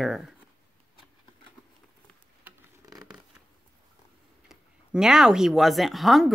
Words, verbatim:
Now he wasn't hungry.